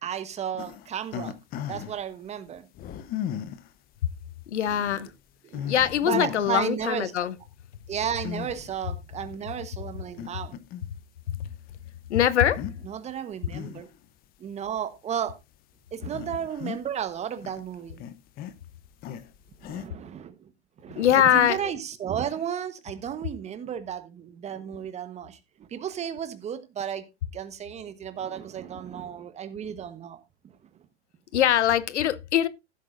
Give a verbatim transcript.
I saw Camrock. That's what I remember. Hmm. Yeah. Yeah, it was like a But, but I long time never, ago. yeah, I never saw, I never saw Emily Mount. Never? Not that I remember. No, well, it's not that I remember a lot of that movie. I think Yeah, that I saw it once. I don't remember that that movie that much. People say it was good, but I can't say anything about that because I don't know. I really don't know. yeah, like it it